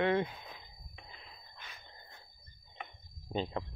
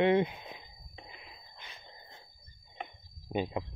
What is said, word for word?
นี่ครับ